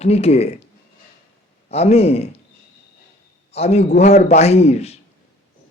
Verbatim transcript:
আপনি কে? আমি আমি গুহার বাহির